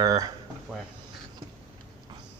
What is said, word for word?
Where?